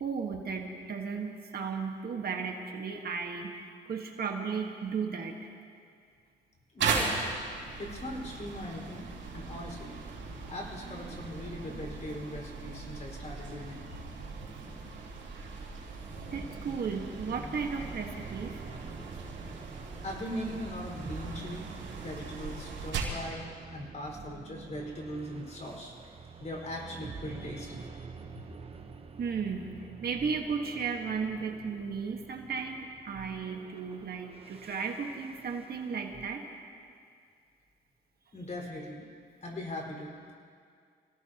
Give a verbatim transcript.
Oh, that doesn't sound too bad actually. I could probably do that. It's not extreme or anything, and honestly, I've discovered some really good vegetarian recipes since I started doing it. That's cool. What kind of recipes? I've been making a lot of green chili, vegetables, stir fry, and pasta with just vegetables and sauce. They're actually pretty tasty. Hmm. Maybe you could share one with me sometime. I do like to try cooking something like that. Definitely. I'd be happy to.